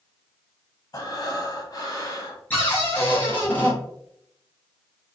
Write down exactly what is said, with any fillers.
(no speech)